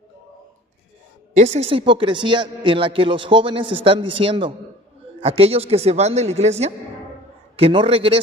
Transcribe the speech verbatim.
Es esa hipocresía en la que los jóvenes están diciendo, aquellos que se van de la iglesia, que no regresan